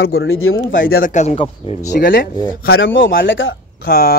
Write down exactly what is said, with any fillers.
Algoritmi deemuun faayidaa takkaas hin qabu. Si galee kan ammoo maallaqa